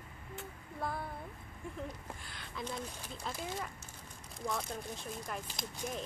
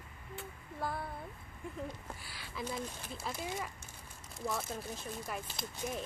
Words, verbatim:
Love. And then the other wallet that I'm going to show you guys today